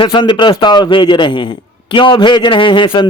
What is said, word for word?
संधि प्रस्ताव भेज रहे हैं। क्यों भेज रहे हैं संधि